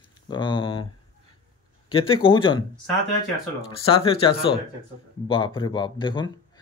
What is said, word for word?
केते कहूचन सात हजार चार सौ सात हजार चार सौ बाप रे बाप देखुन